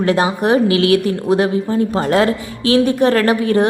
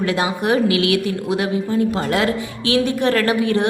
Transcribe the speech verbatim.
உள்ளதாக நிலையத்தின் உதவி பணிப்பாளர் இந்திக்க ரணவீர